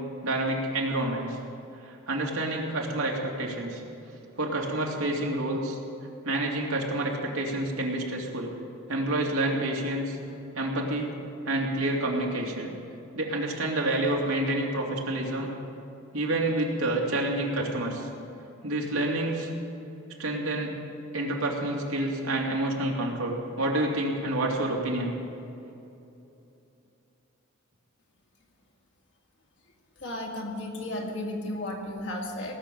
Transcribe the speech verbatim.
dynamic environments. Understanding customer expectations. For customers facing roles, managing customer expectations can be stressful. Employees learn patience, empathy, and clear communication. They understand the value of maintaining professionalism even with uh, challenging customers. These learnings strengthen interpersonal skills and emotional control. What do you think, and what's your opinion? Yeah, I completely agree with you what you have said.